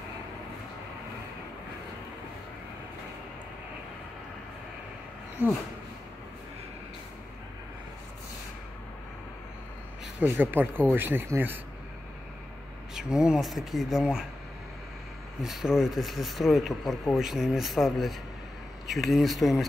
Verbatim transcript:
Столько парковочных мест. Почему у нас такие дома не строят? Если строят, то парковочные места, блядь, чуть ли не стоимость